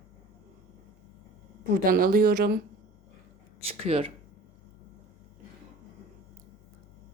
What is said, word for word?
Buradan alıyorum. Çıkıyorum.